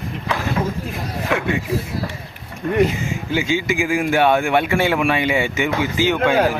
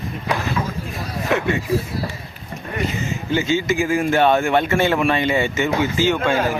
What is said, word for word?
இல்லை ஹீட்டுக்கு எதுக்கு இந்த அது வல்கனையில் பண்ணாங்களே தெருக்கு தீ வைப்பாங்களே